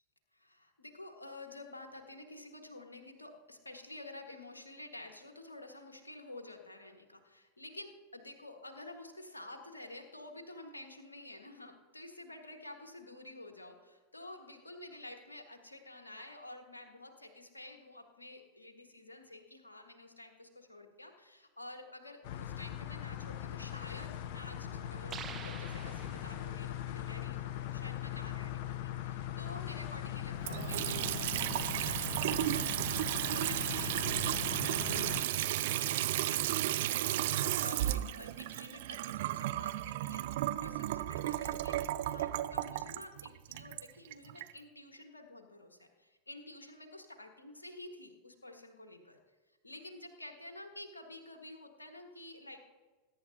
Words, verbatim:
देखो अ, जब बात आती है ना किसी को छोड़ने की, तो स्पेशली अगर आप इमोशनली अटैच्ड हो तो थोड़ा-सा मुश्किल हो जाता है रहने का। लेकिन देखो अगर हम उसके साथ रह रहे हैं तो भी तो हम टेंशन में ही है ना, तो इससे बेटर है कि आप उससे दूर ही हो जाओ। तो बिल्कुल मेरी लाइफ में अच्छे टर्न आए और मैं बहुत सैटिस्फाइड हूँ अपने ये डिसीज़न से कि हाँ, मैंने उस टाइम पे उसको छोड़ दिया। और अगर उस टाइम पे मैंने ना छोड़ा तो शायद आज मैं ये चीज़ ना कर पाती, मेरी जर्नी ना हो पाती। तो मेरा वही अ, मानना है कि अगर आपको किसी को छोड़ना है तो छोड़ दो। क्योंकि अ, छोड़ना बहुत ईज़ी है, लेकिन छोड़ना बहुत मुश्किल है। तो मुझे अ, मतलब मुझे ना एक चीज़ और है कि मुझे ना इंट्यूशन पे बहुत भरोसा है। इंट्यूशन मेरे को स्टार्टिंग से ही थी उस पर्सन को लेकर। लेकिन जब कहते हैं ना कि कभी-कभी होता है ना कि लाइक